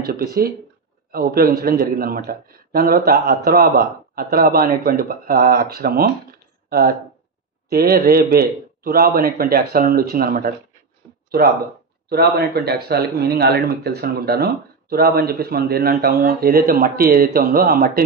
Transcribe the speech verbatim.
చెప్పేసి ఉపయోగించడం జరిగిందనమాట. దాని తర్వాత అత్రాబా అత్రాబా అనేటువంటి అక్షరము తే రే బే తురాబ్ అనేటువంటి అక్షరాల నుండి వచ్చిందనమాట. తురాబ్ తురాబ్ అనేటువంటి అక్షరాలకి మీనింగ్ ఆల్రెడీ మీకు తెలుసు అనుకుంటాను. తురాబ్ అని చెప్పేసి మనం దేన్ని అంటాము, ఏదైతే మట్టి ఏదైతే ఉందో ఆ మట్టి